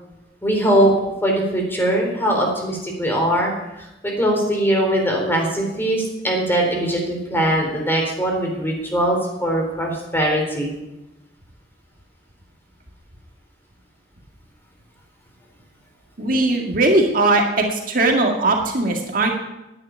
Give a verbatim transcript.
We hope for the future, how optimistic we are. We close the year with a massive feast and then immediately plan the next one with rituals for prosperity. We really are external optimists, aren't